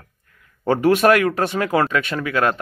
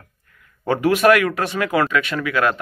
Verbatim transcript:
और दूसरा यूट्रस में कॉन्ट्रैक्शन भी कराता है।